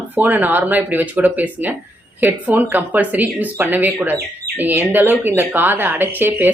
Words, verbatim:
ஃபோனை நார்மலாக இப்படி வச்சு கூட பேசுங்க. ஹெட்ஃபோன் கம்பல்சரி யூஸ் பண்ணவே கூடாது. நீங்கள் எந்த அளவுக்கு இந்த காதை அடைச்சே பேச